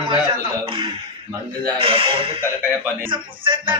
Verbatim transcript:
Maganda, ako sa talaga pa niya.